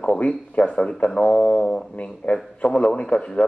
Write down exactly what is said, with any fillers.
COVID, que hasta ahorita no, ni, eh, somos la única ciudad